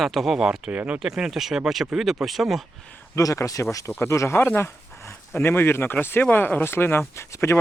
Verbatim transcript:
того вартує. Ну, як мінімум те, що я бачив по відео, по всьому, дуже красива штука, дуже гарна, неймовірно красива рослина. Сподіваюся,